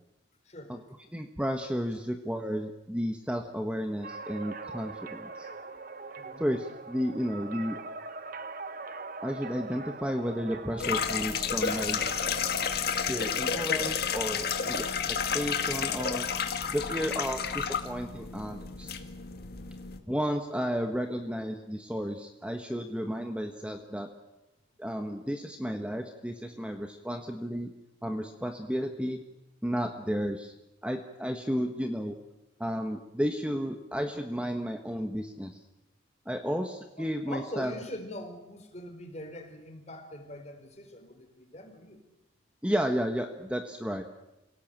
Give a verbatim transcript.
Uh, Quitting pressures requires the self-awareness and confidence. First, the you know the I should identify whether the pressure comes from my fear of influence or the expectation or the fear of disappointing others. Once I recognize the source, I should remind myself that um, this is my life, this is my responsibility, um, responsibility, not theirs. I I should, you know, um, they should. I should mind my own business. I also give Also, myself, you should know who's going to be directly impacted by that decision. Would it be them or you? yeah, yeah, yeah, that's right.